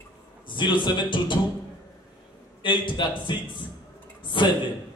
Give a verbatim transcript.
zero seven two two eight six seven.